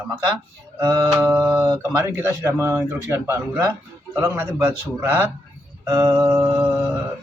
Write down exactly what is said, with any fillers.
Maka eh, kemarin kita sudah menginstruksikan Pak Lurah, tolong nanti buat surat eh,